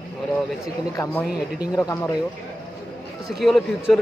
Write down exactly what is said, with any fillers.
मोर basically काम ही editing रो काम रहियो तो शिखिगले फ्यूचर